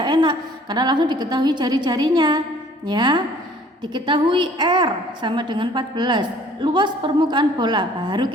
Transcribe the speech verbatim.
enak karena langsung diketahui jari-jarinya ya. Diketahui R sama dengan empat belas, luas permukaan bola, baru